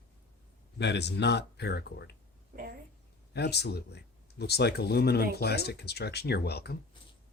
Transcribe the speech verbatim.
That is not paracord. Really? Absolutely. Looks like aluminum Thank and plastic you. construction. You're welcome.